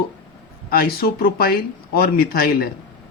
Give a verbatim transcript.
Isopropyl और methyl है।